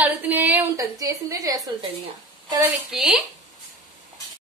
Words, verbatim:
అడుగుతూనే ఉంటది, చేసిందే చేస్తుంటది ఇక కదా విక్కీ.